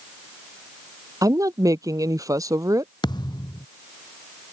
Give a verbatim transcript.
I'm not making any fuss over it.